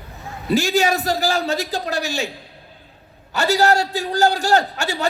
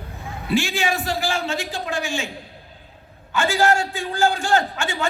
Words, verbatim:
நீதியரசர்களால் மதிக்கப்படவில்லை, அதிகாரத்தில் உள்ளவர்களால் அது